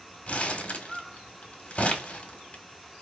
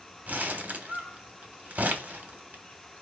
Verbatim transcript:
(no speech)